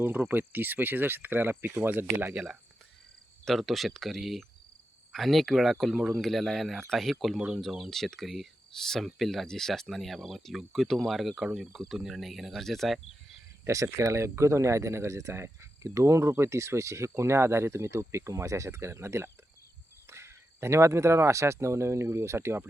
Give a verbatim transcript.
दोन रुपये तीस पैसे जर शेतकऱ्याला पीक विमा जर दिला गेला तर तो शेतकरी अनेक वेळा कोलमडून गेलेला आहे आणि आताही कोलमडून जाऊन शेतकरी संपेल. राज्य शासनाने याबाबत योग्य तो मार्ग काढून योग्य तो निर्णय घेणं गरजेचं आहे. त्या शेतकऱ्याला योग्य तो न्याय देणं गरजेचं आहे की दोन रुपये तीस पैसे हे कोण्या आधारे तुम्ही तो पीक विमा शेतकऱ्यांना दिलात. धन्यवाद मित्रांनो. अशाच नवनवीन व्हिडिओसाठी आपले